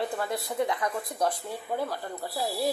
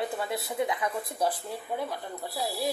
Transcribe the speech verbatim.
তোমাদের সাথে দেখা করছি দশ মিনিট পরে মাটন কষা।